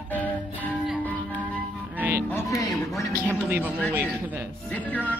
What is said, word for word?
Alright. Okay, we're going to I can't believe I'm awake for this.